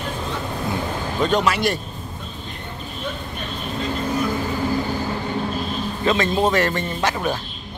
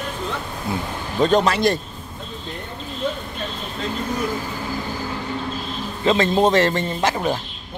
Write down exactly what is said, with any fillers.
Ừ. Với dâu mạnh gì? Chứ mình mua về mình bắt không được.